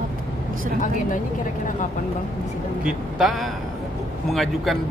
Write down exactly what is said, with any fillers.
Agendanya kira-kira kapan Bang di sidang? Kita mengajukan